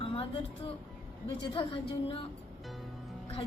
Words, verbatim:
আমাদের তো বেঁচে থাকার জন্য